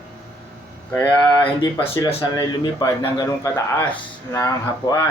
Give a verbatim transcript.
Kaya hindi pa sila sanay lumipad ng ganung kataas ng hapuan.